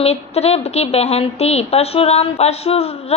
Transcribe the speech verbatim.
मित्र की बहन थी। परशुराम परशुराम